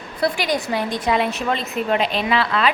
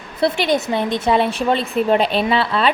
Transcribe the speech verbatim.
fifty days mehndi challenge Shivalik சீவோட என்ன add